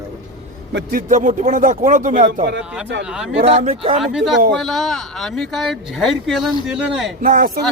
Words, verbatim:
मग तिथं मोठेपणा दाखवा ना तुम्ही आता. आम्ही काय आम्ही दाखवायला आम्ही काय जाहीर केलं दिलं नाही असं